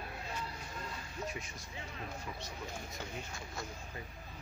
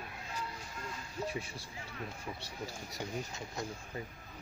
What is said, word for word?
Что сейчас фотограф обсходится, есть попали в хайп.